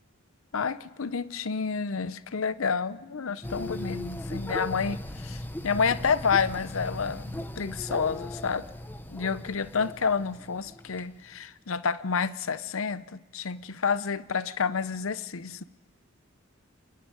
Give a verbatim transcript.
Ai, que bonitinha, gente, que legal. Eu acho tão bonito. Assim, minha mãe, minha mãe até vai, mas ela é muito preguiçosa, sabe? E eu queria tanto que ela não fosse, porque já está com mais de sessenta, tinha que fazer, praticar mais exercício.